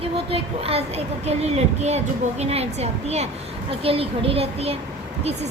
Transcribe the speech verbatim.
कि वो तो एक एक अकेली लड़की है जो बोगी नाइट से आती है, अकेली खड़ी रहती है, किसी